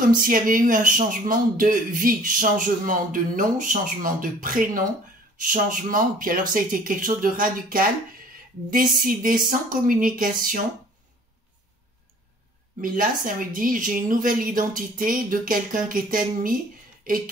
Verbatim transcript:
comme s'il y avait eu un changement de vie, changement de nom, changement de prénom, changement, puis alors ça a été quelque chose de radical, décidé sans communication. Mais là, ça me dit, j'ai une nouvelle identité de quelqu'un qui est ennemi et